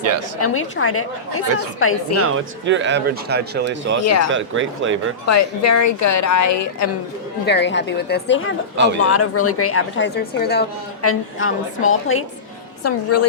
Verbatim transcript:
Yes. And we've tried it. It's, it's not spicy. No, it's your average Thai chili sauce. Yeah. It's got a great flavor. But very good. I am very happy with this. They have a oh, lot yeah. of really great appetizers here, though, and um, small plates. Some really